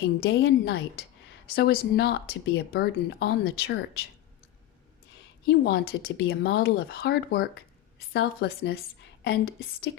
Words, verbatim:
working day and night so as not to be a burden on the church. He wanted to be a model of hard work, selflessness, and stick